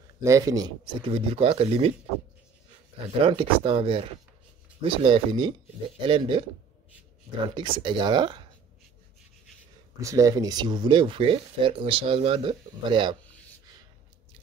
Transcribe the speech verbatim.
l'infini, ce qui veut dire quoi? Que limite à grand X tend vers plus l'infini de ln de grand X égale à plus l'infini. Si vous voulez, vous pouvez faire un changement de variable.